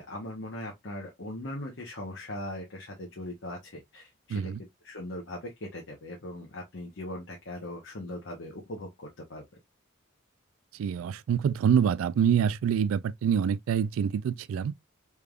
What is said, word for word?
আমার মনে হয় আপনার অন্যান্য যে সমস্যা এটার সাথে জড়িত আছে, সেটা হুম। কিন্তু সুন্দরভাবে কেটে যাবে এবং আপনি জীবনটাকে আরো সুন্দরভাবে উপভোগ করতে পারবেন। জি, অসংখ্য ধন্যবাদ। আমি আসলে এই ব্যাপারটা নিয়ে অনেকটাই চিন্তিত ছিলাম।